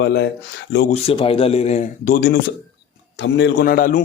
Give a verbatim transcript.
वाला है, लोग उससे फ़ायदा ले रहे हैं। दो दिन उस थंबनेल को ना डालूं